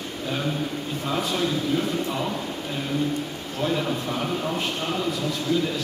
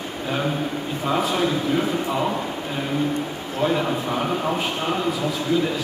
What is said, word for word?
Ähm, die Fahrzeuge dürfen auch ähm, Freude am Fahren ausstrahlen, sonst würde es